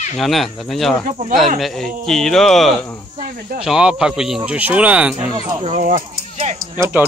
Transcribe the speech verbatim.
nhà nè nó giờ đây mẹ chỉ đó xong phát của nhìn chú chú nè nhớ trò